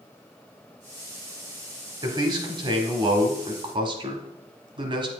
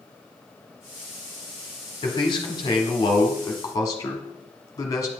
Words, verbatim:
If these contain the lobe that cluster the nest